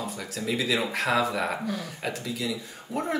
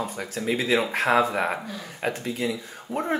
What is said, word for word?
conflict, and maybe they don't have that mm. at the beginning. What are